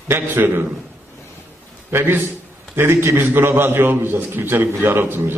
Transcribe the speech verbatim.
Net söylüyorum. Ve biz dedik ki biz globalci olmayacağız. Kimsenin kucağına oturmayacağız.